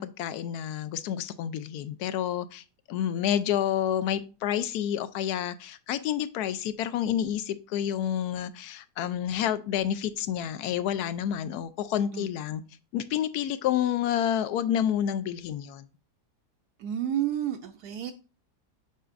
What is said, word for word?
pagkain na gustong-gusto kong bilhin. Pero hmm, medyo may pricey o kaya kahit hindi pricey pero kung iniisip ko yung, um, health benefits niya, eh, wala naman o kokonti Hmm. lang, pinipili kong, ah, 'wag na munang bilhin 'yun. Hmm, okey.